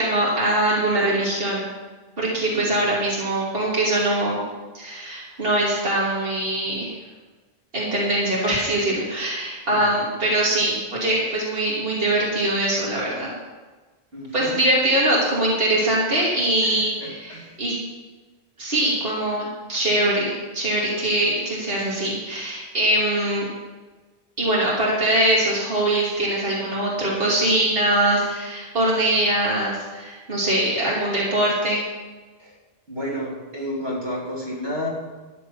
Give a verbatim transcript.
a alguna religión, porque pues ahora mismo como que eso no, no está muy en tendencia, por así decirlo. Ah, pero sí, oye, pues muy, muy divertido eso, la verdad. Pues divertido, no, como interesante y, y sí, como chévere, chévere que, que seas así. Em, y bueno, aparte de esos hobbies, ¿tienes algún otro? ¿Cocinas? ¿Horneas? No sé, algún deporte. Bueno, en cuanto a cocina.